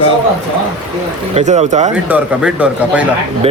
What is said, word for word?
कैसा जाऊचा बेट डोरका बेट डोरका पहिला